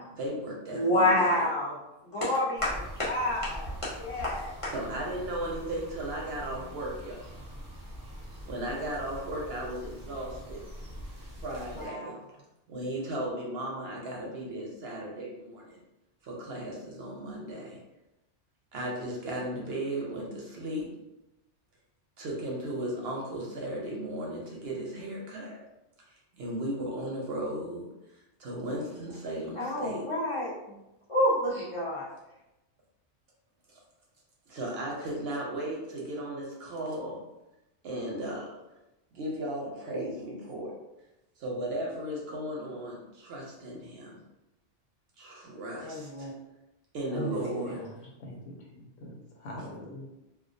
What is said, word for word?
They worked that. Wow. Glory to God. Yeah. So I didn't know anything till I got off work, y'all. When I got off work, I was exhausted Friday. When he told me, Mama, I gotta be there Saturday morning for classes on Monday. I just got into bed, went to sleep, took him to his uncle's Saturday morning to get his hair cut. And we were on the road to Winston-Salem State. All right. Oh, look at God. So I could not wait to get on this call and uh, give y'all the praise report. So whatever is going on, trust in him. Trust Amen. In the Lord. Thank you, Jesus. Hallelujah.